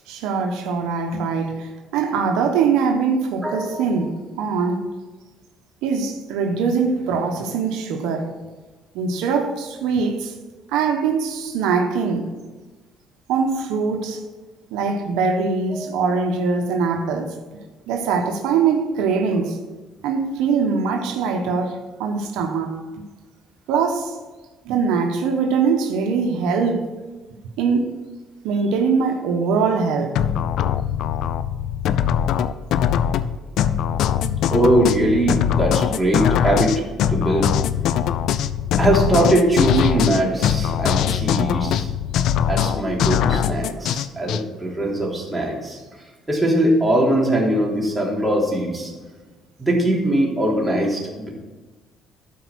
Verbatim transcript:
Sure, sure, I'll try it. And other thing I've been focusing on is reducing processing sugar. Instead of sweets, I have been snacking on fruits like berries, oranges, and apples. They satisfy my cravings and feel much lighter on the stomach. Plus, the natural vitamins really help in maintaining my overall health. Oh, really? That's a great habit to build. I have started choosing nuts and seeds as my go-to snacks, as a preference of snacks, especially almonds and you know the sunflower seeds. They keep me organized